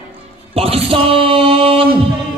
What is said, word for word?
Pakistan